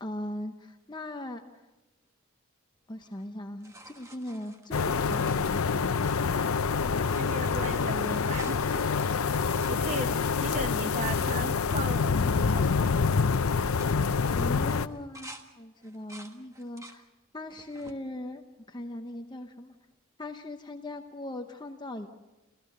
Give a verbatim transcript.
嗯，那我想一想啊，最新的最近的音乐吗？最近的歌你能不能说？我可以推荐你一下他上哦，我知道了，那个他是我看一下那个叫什么，他是参加过创造营，